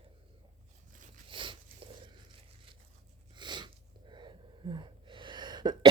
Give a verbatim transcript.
(no speech)